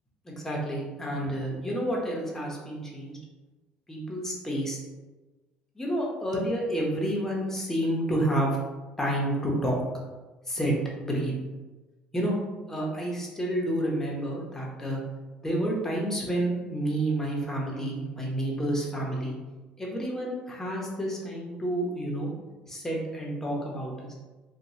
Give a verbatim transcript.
Exactly. And uh, you know what else has been changed? People's space. You know, earlier everyone seemed to have time to talk, sit, breathe. You know, uh, I still do remember that uh, there were times when me, my family, my neighbor's family, everyone has this time to, you know, sit and talk about us.